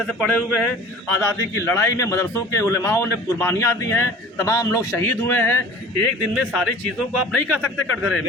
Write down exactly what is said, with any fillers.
से पड़े हुए हैं। आज़ादी की लड़ाई में मदरसों के उलेमाओं ने कुर्बानियाँ दी हैं, तमाम लोग शहीद हुए हैं। एक दिन में सारी चीज़ों को आप नहीं कर सकते कटघरे में।